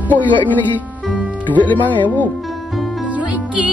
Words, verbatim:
Apa yo ngene iki? Duit lima ewu. Yo iki